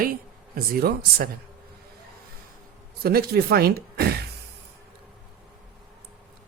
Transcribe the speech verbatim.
zero seven. So next we find